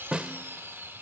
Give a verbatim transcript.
(no speech)